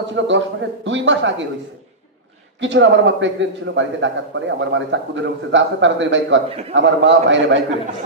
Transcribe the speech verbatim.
ছিল দশ মাসের দুই মাস আগে হয়েছে। কিছু না, আমার মা প্রেগনেন্ট ছিল, বাড়িতে ডাকাত করে, আমার মারে চাকু ধরে বসে, যা আছে তাড়াতাড়ি বাইক কর, আমার মা বাইরে বাইক করে